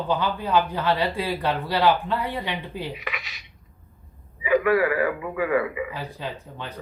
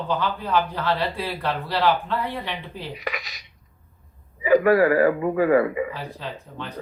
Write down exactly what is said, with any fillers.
वहाँ पे आप जहाँ रहते हैं घर वगैरह अपना है या रेंट पे है? अपना घर है, अब्बू का घर। अच्छा अच्छा, माशा